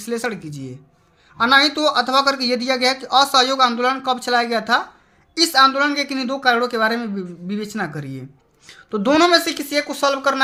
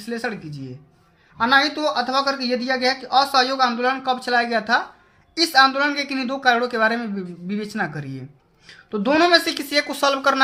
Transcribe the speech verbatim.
विश्लेषण कीजिए। नहीं तो अथवा करके ये दिया गया है कि असहयोग आंदोलन कब चलाया गया था, इस आंदोलन के किन्हीं दो कारणों के बारे में विवेचना करिए। तो दोनों में से किसी एक को सॉल्व करना